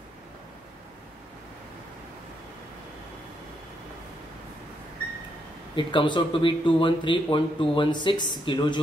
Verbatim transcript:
It comes out to be two hundred thirteen point two one six kilojoule